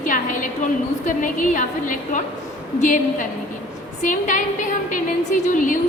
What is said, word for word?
क्या है, electron lose करने की या फिर इलेक्ट्रॉन गेन करने की। सेम टाइम पे हम टेंडेंसी जो